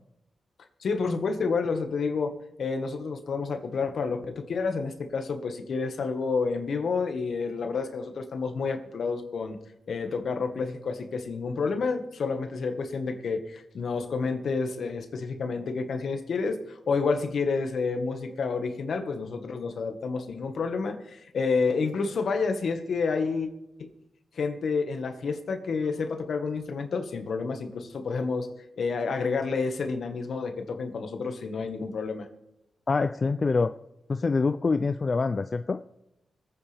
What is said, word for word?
Sí, por supuesto, igual, o sea, te digo, eh, nosotros nos podemos acoplar para lo que tú quieras. En este caso, pues si quieres algo en vivo, y eh, la verdad es que nosotros estamos muy acoplados con eh, tocar rock clásico, así que sin ningún problema, solamente sería cuestión de que nos comentes eh, específicamente qué canciones quieres, o igual si quieres eh, música original, pues nosotros nos adaptamos sin ningún problema. Eh, e incluso vaya, si es que hay gente en la fiesta que sepa tocar algún instrumento, sin problemas, incluso podemos eh, agregarle ese dinamismo de que toquen con nosotros si no hay ningún problema. Ah, excelente, pero entonces deduzco que tienes una banda, ¿cierto?